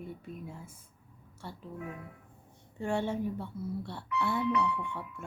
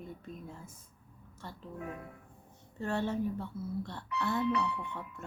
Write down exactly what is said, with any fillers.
Pilipinas, katulong. Pero alam niyo ba kung gaano ako ka